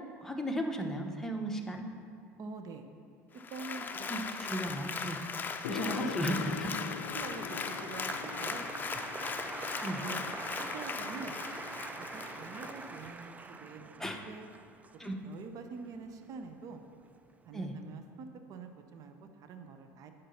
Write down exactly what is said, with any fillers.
확인을 해보셨나요? 사용 시간? 어, 네. 일단 중요한 여유가 생기는 시간에도 반드시 스마트폰을 보지 말고 다른 거를